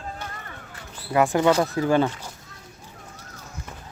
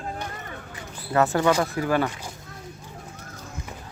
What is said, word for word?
গাছের পাতা ছিঁড়বে না।